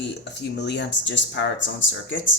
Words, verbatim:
a few milliamps just power its own circuits.